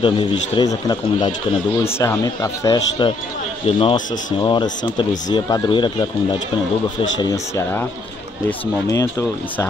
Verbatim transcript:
dois mil e vinte e três aqui na comunidade de Canedu, encerramento da festa de Nossa Senhora Santa Luzia, padroeira aqui da comunidade de Canedu, Flecheirinha, Ceará. Nesse momento, encerramento